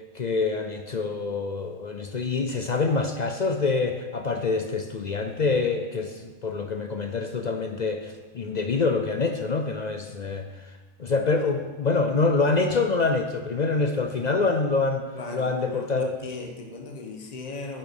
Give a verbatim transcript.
que han hecho en esto. ¿Y se saben más casos de, aparte de este estudiante, que es, por lo que me comentas, es totalmente indebido lo que han hecho, ¿no? Que no es... Eh, o sea, pero, bueno, ¿no, ¿lo han hecho o no lo han hecho? Primero en esto, al final lo han, lo han, lo han deportado. Te, te cuento que lo hicieron.